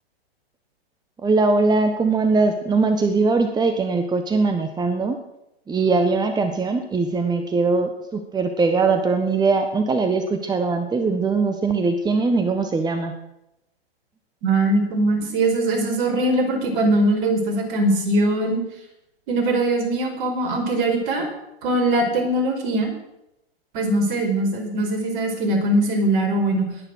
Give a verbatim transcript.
Hola, hola, ¿cómo andas? No manches, iba ahorita de que en el coche manejando y había una canción y se me quedó súper pegada, pero ni idea, nunca la había escuchado antes, entonces no sé ni de quién es ni cómo se llama. Ay, ¿cómo así? Eso es, eso es horrible porque cuando a uno le gusta esa canción, y no, pero Dios mío, ¿cómo? Aunque ya ahorita con la tecnología, pues no sé, no sé, no sé si sabes que ya con el celular o bueno,